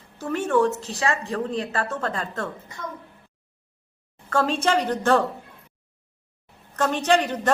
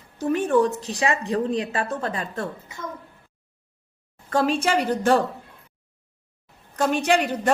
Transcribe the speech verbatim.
तुम्ही रोज खिशात घेऊन येता तो पदार्थ खाऊ. कमीच्या विरुद्ध. कमीच्या विरुद्ध